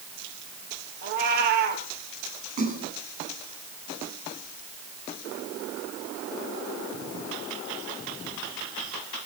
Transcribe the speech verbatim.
(no speech)